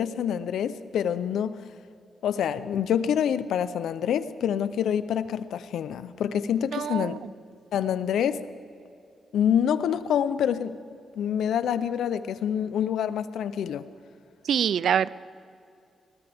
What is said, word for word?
a San Andrés, pero no, o sea, yo quiero ir para San Andrés, pero no quiero ir para Cartagena, porque siento que San, An- No. San Andrés no conozco aún, pero sí me da la vibra de que es un, un lugar más tranquilo. Sí, la verdad.